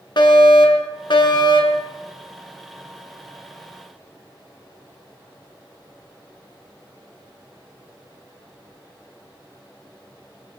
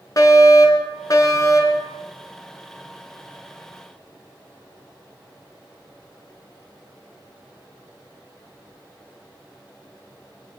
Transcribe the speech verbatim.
(no speech)